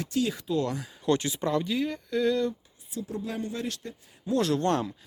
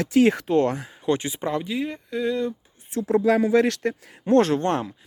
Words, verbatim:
ті, хто хоче справді е, цю проблему вирішити, можу вам